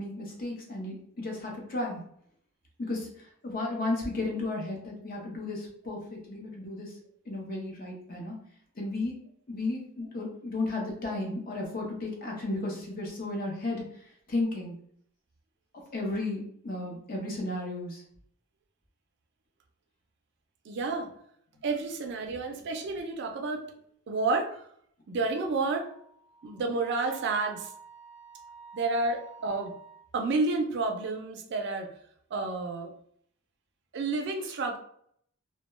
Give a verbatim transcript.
make mistakes, and you, you just have to try. Because on- once we get into our head that we have to do this perfectly, we have to do this in a very right manner, then we we don't, don't have the time or effort to take action because we're so in our head thinking of every uh, every scenarios. Yeah, every scenario, and especially when you talk about war, during a war, the morale sags. There are uh, a million problems. There are uh, living struggles